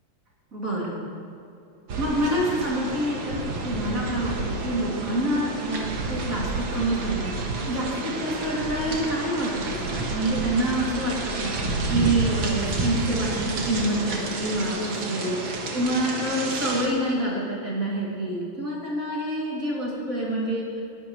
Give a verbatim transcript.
बरं. मग मला असं सांगा, की अ, तुम्हाला काय वाटतं, की लोकांना अ, ते प्लास्टिक कमी करणे जास्तीत जास्त अडथळा काय वाटतो? म्हणजे त्यांना असं वाटतं का, की अ, स्टीलच्या बाटलीची किंमत जास्ती वाढत होते किंवा अ, सवयी नाही लागत आहे त्यांना ह्याची किंवा त्यांना हे जे वस्तू आहे म्हणजे